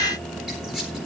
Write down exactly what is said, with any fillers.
(no speech)